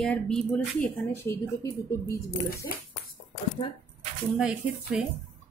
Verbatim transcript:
এ আর B বলেছি, এখানে সেই দুটোকেই দুটো বীজ বলেছে। অর্থাৎ তোমরা এক্ষেত্রে